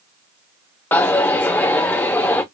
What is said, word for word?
(no speech)